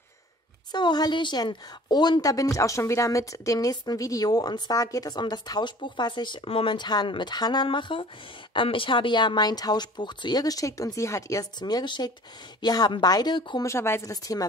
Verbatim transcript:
So, hallöchen. Und da bin ich auch schon wieder mit dem nächsten Video. Und zwar geht es um das Tauschbuch, was ich momentan mit Hanan mache. Ähm, ich habe ja mein Tauschbuch zu ihr geschickt und sie hat ihrs zu mir geschickt. Wir haben beide komischerweise das Thema